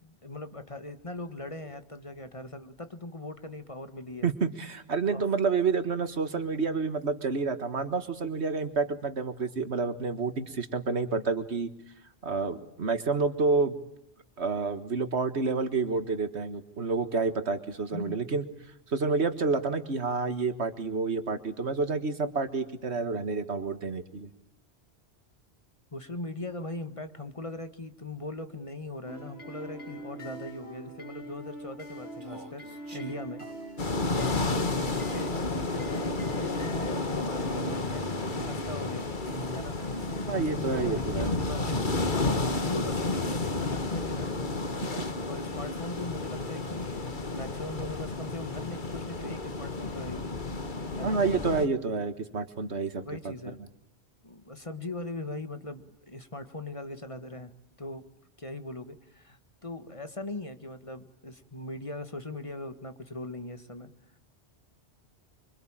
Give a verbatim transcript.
मतलब अठारह इतना लोग लड़े हैं यार, तब जाके अठारह साल, तब तो तुमको वोट करने की पावर मिली है। अरे नहीं तो तो मतलब ये भी देख लो ना, सोशल मीडिया पे भी मतलब चल ही रहा था। मानता हूँ सोशल मीडिया का इम्पैक्ट उतना डेमोक्रेसी मतलब अपने वोटिंग सिस्टम पे नहीं पड़ता, क्योंकि मैक्सिमम लोग तो विलो पावर्टी लेवल के ही वोट दे देते हैं। उन लोगों को क्या ही पता कि सोशल मीडिया, लेकिन सोशल मीडिया पे चल रहा था ना कि हाँ ये पार्टी वो ये पार्टी, तो मैं सोचा कि सब पार्टी एक ही तरह है, तो रहने देता हूँ वोट देने के लिए। सोशल मीडिया का भाई इम्पैक्ट हमको लग रहा है कि तुम बोल लो कि नहीं हो रहा है ना, हमको लग रहा है कि और ज़्यादा ही हो गया। जैसे मतलब दो हज़ार चौदह के बाद से खासकर इंडिया में सस्ता हो गया है ना। हाँ ये तो है, ये तो है। और स्मार्टफोन भी मुझे लगता है कि मैक्सिमम लोगों के पास कम से कम घर में एक बंदे तो एक स्मार्टफोन तो है ही, है ना। हाँ ये तो है, ये तो है कि स्मार्टफोन तो है ही सबके वही पास चीज़ है। घर में। सब्जी वाले भी भाई मतलब स्मार्टफोन निकाल के चलाते रहे हैं, तो क्या ही बोलोगे। तो ऐसा नहीं है कि मतलब इस मीडिया सोशल मीडिया का उतना कुछ रोल नहीं है इस समय।